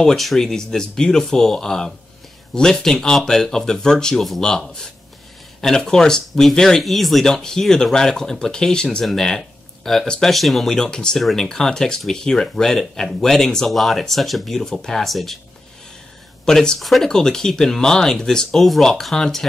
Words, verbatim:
poetry, these, this beautiful uh, lifting up of the virtue of love. And of course, we very easily don't hear the radical implications in that, uh, especially when we don't consider it in context. We hear it read at, at weddings a lot. It's such a beautiful passage. But it's critical to keep in mind this overall context